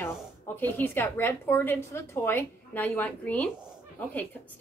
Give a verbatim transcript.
Okay, he's got red poured into the toy. Now you want green? Okay,